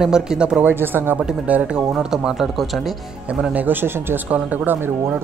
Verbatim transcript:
Number కింద provide చేస్తాం కాబట్టి మీరు డైరెక్ట్గా ఓనర్తో మాట్లాడుకోవచ్చు అండి. ఏమైనా నెగోషియేషన్ చేసుకోవాలంటే కూడా మీరు ఓనర్